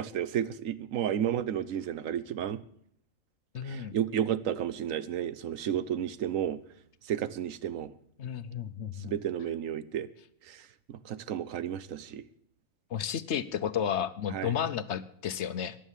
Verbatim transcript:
ましたよ。生活、いまあ今までの人生の中で一番うん。よ、良かったかもしれないですね。その仕事にしても、生活にしても、うんうんうんすべうん。ての面において、まあ、価値観も変わりましたし、もうシティってことはもうはい。ど真ん中ですよね。